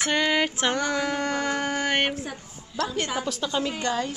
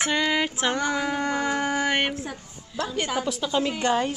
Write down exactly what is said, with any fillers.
Dinner time! Bakit? Tapos na kami, guys.